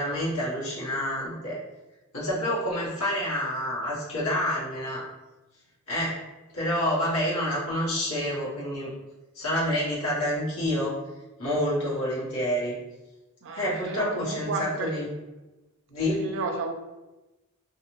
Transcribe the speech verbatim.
Veramente allucinante. Non sapevo come fare a, a schiodarmela. Eh, però vabbè, io non la conoscevo, quindi se no l'avrei evitata anch'io, molto volentieri. Eh, Eh, purtroppo c'è un sacco quante? di... di... Di cosa?